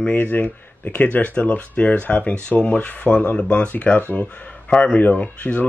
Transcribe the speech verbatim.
Amazing. The kids are still upstairs having so much fun on the bouncy castle. Harmony though, she's a